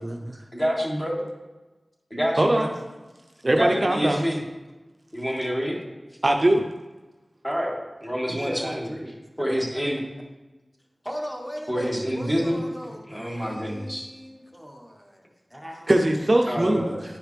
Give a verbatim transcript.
I got you, bro. I got you. Hold on. Everybody calm down. You want me to read? I do. All right. Romans one twenty-three. For his in Hold on, wait for his invisible. Oh my goodness. Because he's so smooth.